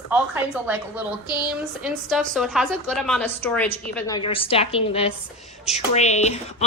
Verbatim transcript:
all kinds of like little games and stuff. So it has a good amount of storage, even though you're stacking this tray